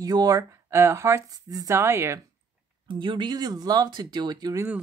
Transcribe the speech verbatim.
your uh, heart's desire. You really love to do it. You really